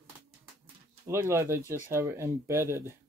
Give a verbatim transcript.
Look like they just have it embedded